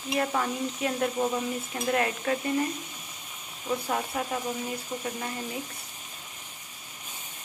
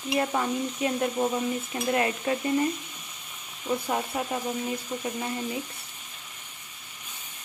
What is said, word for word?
यह पानी के अंदर वो अब हमने इसके अंदर ऐड कर देना है और साथ साथ अब हमने इसको करना है मिक्स।